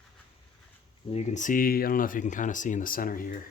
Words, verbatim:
And you can see, I don't know if you can kind of see in the center here,